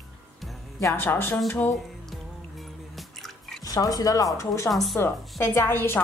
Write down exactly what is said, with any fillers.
两勺生抽，少许的老抽上色，再加一勺